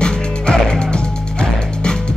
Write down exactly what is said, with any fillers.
(no speech)